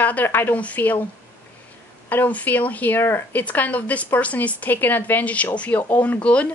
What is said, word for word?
other, I don't feel I don't feel here. It's kind of this person is taking advantage of your own good,